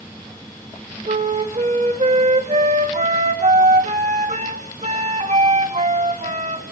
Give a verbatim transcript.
(no speech)